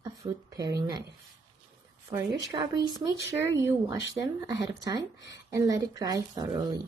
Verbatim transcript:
a fruit paring knife. For your strawberries, make sure you wash them ahead of time and let it dry thoroughly.